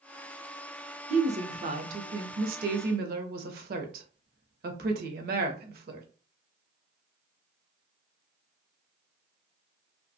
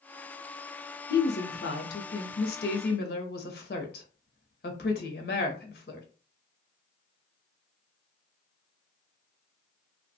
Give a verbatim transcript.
He was inclined to think Miss Daisy Miller was a flirt, a pretty American flirt.